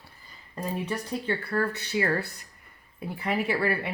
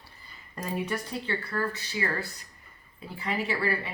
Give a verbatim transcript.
And then you just take your curved shears and you kind of get rid of any